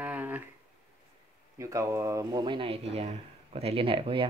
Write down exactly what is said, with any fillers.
À, nhu cầu mua máy này thì à, có thể liên hệ với em.